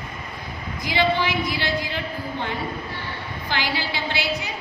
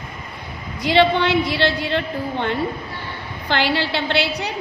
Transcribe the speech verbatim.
zero point zero zero two one. Final temperature